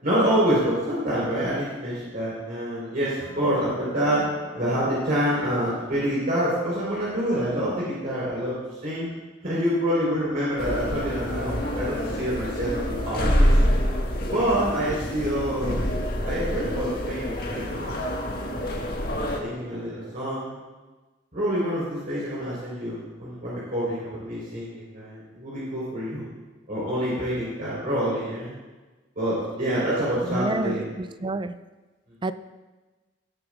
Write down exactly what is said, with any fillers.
Not always, but sometimes, right? I need to mention that. And yes, of course, after that, if I have the time uh, to play the guitar, of course, I'm gonna do it. I love the guitar. I love to sing. And you probably will remember that I told you that I don't, I don't consider myself an artist, but I still I enjoy well playing piano, uh, singing a little song. Probably one of these days I'm gonna send you one, one recording of me singing, and it will be cool for you. Or only playing the guitar, probably, yeah. But yeah, that's about Yeah, Saturday. for sure. Mhm. I